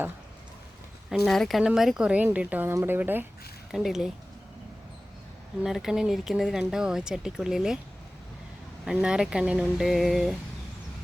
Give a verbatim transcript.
അണ്ണാരക്കണ്ണന്മാർ കുറേ ഉണ്ട് കേട്ടോ നമ്മുടെ ഇവിടെ, കണ്ടില്ലേ? അണ്ണാരക്കണ്ണൻ ഇരിക്കുന്നത് കണ്ടോ? ചട്ടിക്കുള്ളിൽ അണ്ണാരക്കണ്ണനുണ്ട്.